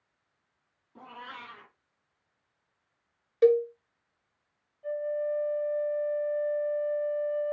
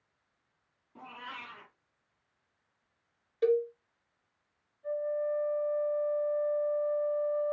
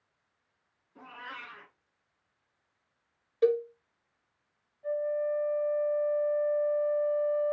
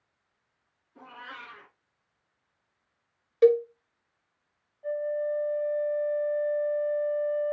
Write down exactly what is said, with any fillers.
(no speech)